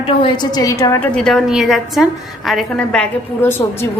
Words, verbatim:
Tomato হয়েছে, cherry tomato দিদাও নিয়ে যাচ্ছেন। আর এখানে ব্যাগে পুরো সবজি